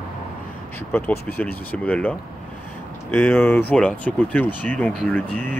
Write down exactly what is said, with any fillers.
Je suis pas trop spécialiste de ces modèles là. Et euh, voilà, de ce côté aussi, donc je l'ai dit,